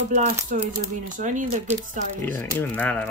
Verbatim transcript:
Blastoise or Venusaur, any of the good starters. Yeah, even that I don't